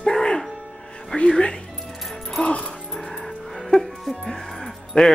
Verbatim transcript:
Are you ready? Oh.